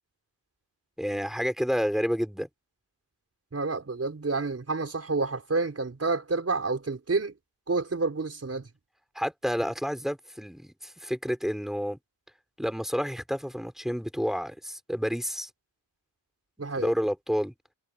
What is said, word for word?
يعني حاجة كده غريبة جدا. لا لا بجد، يعني محمد صلاح هو حرفيا كان تلات ارباع او تلتين قوة ليفربول السنة دي. حتى لا اطلع ده في ال- في فكرة انه لما صلاح اختفى في الماتشين بتوع باريس ده في حقيقة. دوري الابطال،